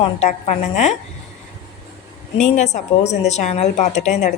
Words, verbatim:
Contact பண்ணுங்கள். நீங்கள் suppose இந்த சேனல் பார்த்துட்டு இந்த